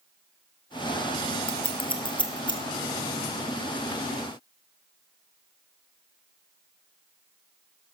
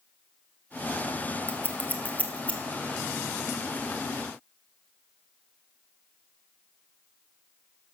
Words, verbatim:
(no speech)